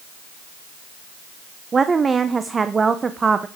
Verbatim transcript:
Whether man has had wealth or poverty,